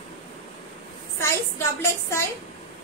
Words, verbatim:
size double X size